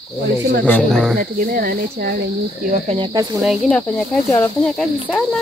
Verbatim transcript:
Walisema inategemea na nature ya wale nyuki. Wafanya kazi, kuna wengine wafanya kazi wanafanya kazi sana.